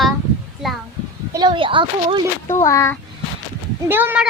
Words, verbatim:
lang. Hello, ako ulit to ha. Hindi mo